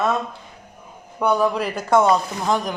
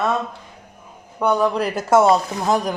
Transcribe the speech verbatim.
Vallahi buraya da kahvaltımı hazırladım.